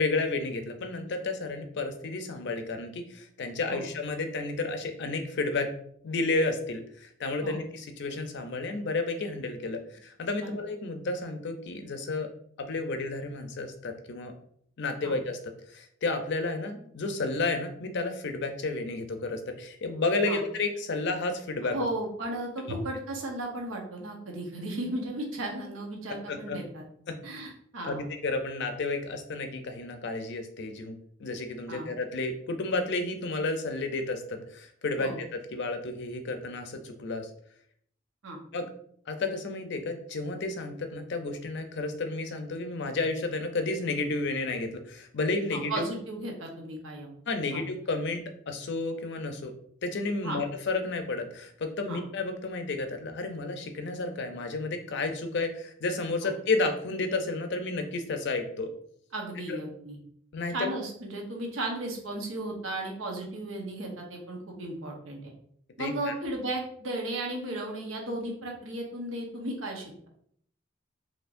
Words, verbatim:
वेगळ्या वेने घेतला. पण नंतर त्या सरांनी परिस्थिती सांभाळली. कारण की त्यांच्या हो, आयुष्यामध्ये त्यांनी तर असे अनेक फीडबॅक दिले असतील. त्यामुळे हो. त्यांनी ती सिच्युएशन सांभाळली आणि बऱ्यापैकी हँडल केलं. आता मी हां, तुम्हाला एक मुद्दा सांगतो, की जसं आपले वडीलधारी माणसं असतात किंवा हां. नातेवाईक असतात. ते आपल्याला आहे ना, जो सल्ला आहे ना, मी त्याला फीडबॅकच्या वेने घेतो खरंच तर. ए बघायला हां. गेलं तर एक सल्ला हाच फीडबॅक हो, असतो. पण अ, तो फुकटचा सल्ला पण वाटतो ना कधी-कधी म्हणजे विचार न विचारता पण देतात. हां, अगदी खरं. पण नातेवाईक असतं ना, की काहींना काळजी असते, जी जसे की तुमच्या हां. घरातले, कुटुंबातलेही तुम्हाला सल्ले देत असतात, फीडबॅक हो, देतात, की "बाळा, तू हे, हे करताना असं चुकलास." हां, मग आता कसं माहिती का, जेव्हा ते सांगतात ना, त्या गोष्टींना खरंच तर मी सांगतो, की मी माझ्या आयुष्यात आहे ना, कधीच निगेटिव्ह वेने नाही घेतलं. भलेही हां. निगेटिव्ह पॉझिटिव्ह घेता तुम्ही कायम. हां, हां, निगेटिव्ह कमेंट असो किंवा नसो, त्याच्याने हां, मला फरक नाही पडत. फक्त मी हां. काय बघतो माहिती आहे का त्यातलं, अरे मला शिकण्यासारखं आहे, माझ्यामध्ये काय चूक आहे, जर समोरचा हो. ते दाखवून देत असेल ना, तर मी नक्कीच त्याचं ऐकतो. अगदी, नाहीतर अगदी. नाहीतर छानच म्हणजे तुम्ही छान रिस्पॉन्सिव्ह होता आणि पॉझिटिव्ह वेनी घेता ते पण खूप इम्पॉर्टंट आहे. ते मग अ, फीडबॅक देणे आणि मिळवणे या दोन्ही प्रक्रियेतून ने तुम्ही काय शिकता?